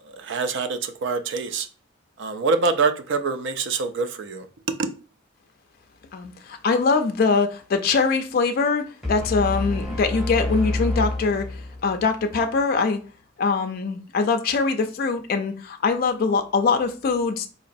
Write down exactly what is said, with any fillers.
has had its acquired taste. Um, what about Doctor Pepper makes it so good for you? Um, I love the the cherry flavor that's um that you get when you drink Doctor uh, Doctor Pepper. I um I love cherry the fruit, and I loved a lot a lot of foods